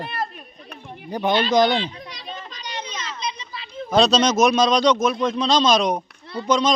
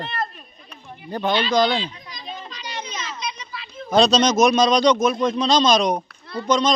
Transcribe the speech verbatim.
ને ફાઉલ તો હાલે ને. અરે તમે ગોલ મારવા દો, ગોલ પોસ્ટમાં ના મારો, ઉપર મારો.